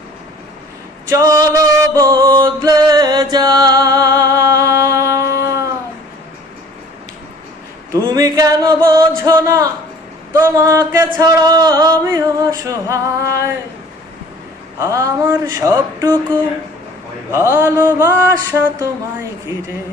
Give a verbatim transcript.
চলো বদলে যায়। তুমি কেন বোঝো না তোমাকে ছাড়া আমি অসহায়, আমার সবটুকু ভালোবাসা তোমায় ঘিরে।